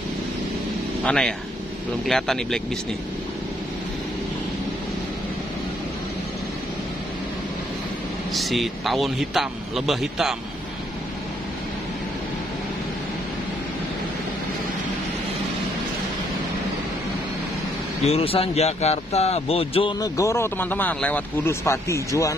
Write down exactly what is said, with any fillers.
Mana ya? Belum kelihatan nih Black Beast nih. Si tawon hitam, lebah hitam. Jurusan Jakarta Bojonegoro teman-teman, lewat Kudus, Pati, Juanda.